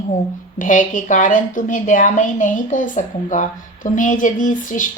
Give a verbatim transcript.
हूँ। भय के कारण तुम्हें दयामयी नहीं कह सकूँगा। तुम्हें यदि सृष्टि